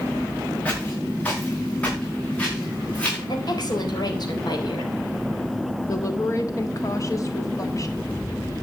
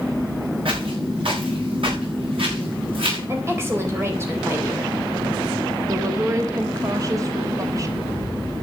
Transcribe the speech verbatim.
An excellent arrangement, my dear. The deliberate and cautious reflection